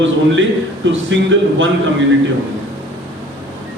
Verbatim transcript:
was only to single one community only.